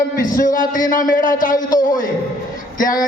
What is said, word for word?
શિવરાત્રીના મેળા ચાલતો હોય ત્યારે